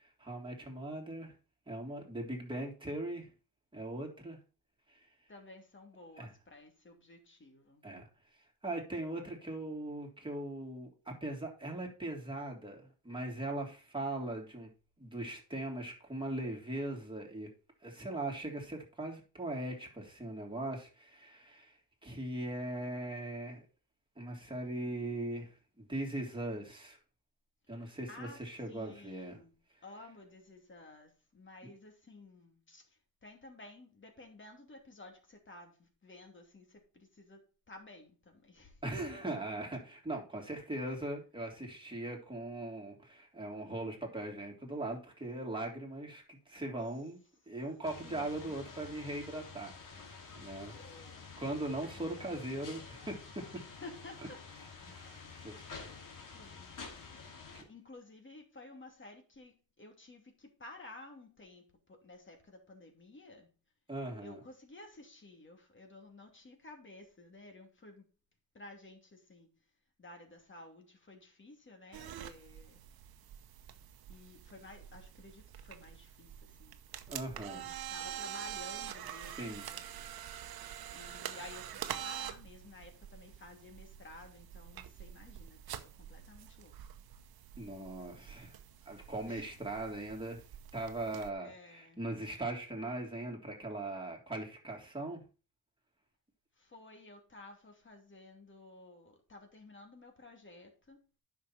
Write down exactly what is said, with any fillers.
How I Met Your Mother é uma. The Big Bang Theory é outra. Também são boas É, para esse objetivo. é. Ah, e tem outra que eu, que eu, apesar, ela é pesada, mas ela fala de um, dos temas com uma leveza e, sei lá, chega a ser quase poético assim o negócio, que é uma série This Is Us. Eu não sei se Ah, você chegou a ver. sim, amo This Is Us, mas assim, tem também, dependendo do episódio que você tá vendo, assim, você precisa tá bem também. Não, com certeza eu assistia com é, um rolo de papel higiênico do lado, porque lágrimas que se vão e um copo de água do outro para me reidratar, né? Quando não soro caseiro, Sim. Inclusive, foi uma série que eu tive que parar um tempo po- nessa época da pandemia. Eu aham, consegui assistir, eu, eu não, não tinha cabeça, né? Eu- Foi pra gente, assim, da área da saúde, foi difícil, né? É, e foi mais, acho, acredito que foi mais difícil, assim. A aham, gente tava trabalhando sim, mesmo, e aí eu tive que parar mesmo. Na época eu também fazia mestrado, então você imagina, tava completamente louca. nossa, com o mestrado ainda, estava É, nos estágios finais ainda para aquela qualificação. foi, eu tava fazendo, tava terminando o meu projeto.